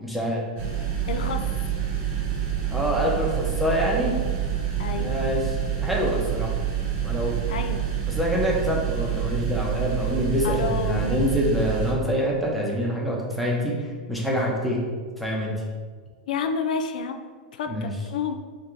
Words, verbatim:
مش عارف. الخص. اه قلب الخصاء يعني؟ ايوه ماشي حلوة الصراحة. انا اقول ايوه بس انا كانك كسبت برضه ماليش دعوة. انا بقول البسي عشان هننزل نقعد في اي حتة تعزميني على حاجة وتدفعي انتي، مش حاجة حاجتين تدفعيهم انتي. يا عم ماشي يا عم اتفضل ماشي. قوم.